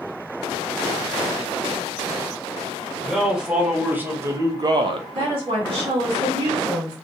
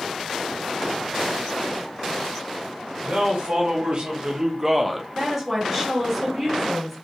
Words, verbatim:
Now followers of the new God. That is why the shell is so beautiful.